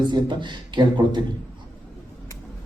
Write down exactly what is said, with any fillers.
ಅಂತ ಕೇಳ್ಕೊಳ್ತೀನಿ.